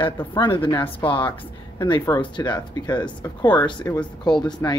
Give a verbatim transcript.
at the front of the nest box, and they froze to death because, of course, it was the coldest night